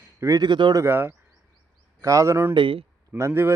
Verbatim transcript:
వీటికి తోడుగా కాద నుండి నందివె